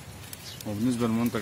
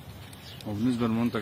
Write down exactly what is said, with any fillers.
Avımız dolmanın